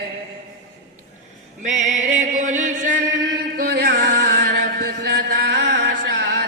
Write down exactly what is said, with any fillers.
मेरे गुलशन को यार सदा